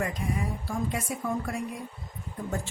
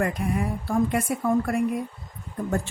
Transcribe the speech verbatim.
बैठे हैं तो हम कैसे काउंट करेंगे? बच्चों